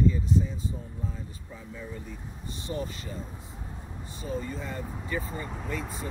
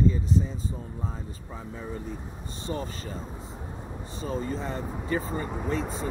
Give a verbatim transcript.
Here, the sandstone line is primarily soft shells. So you have different weights of